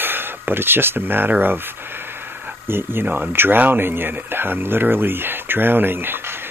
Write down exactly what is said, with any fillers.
but it's just a matter of, you, you know, I'm drowning in it. I'm literally drowning